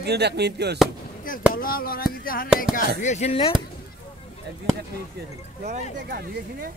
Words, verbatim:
একদিন এক মিনিট কি আছে জলা লড়াইটা হারে গা ধুইছিল নে একদিন এক মিনিট কি আছে লড়াইটা গা ধুইছিল